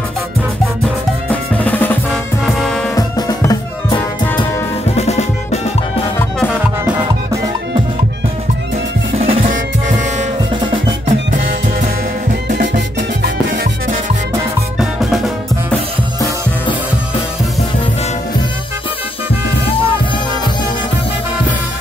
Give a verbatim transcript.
(no speech)